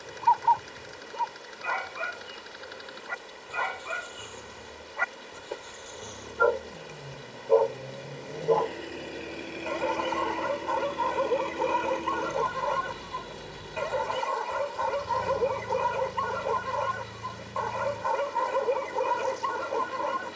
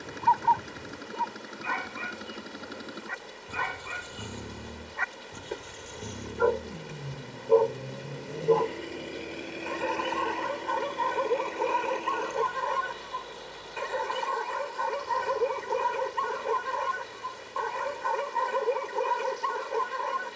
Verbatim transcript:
(no speech)